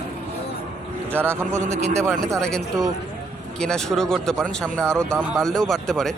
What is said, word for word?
যারা এখন পর্যন্ত কিনতে পারেনি তারা কিন্তু কেনা শুরু করতে পারেন, সামনে আরও দাম বাড়লেও বাড়তে পারে।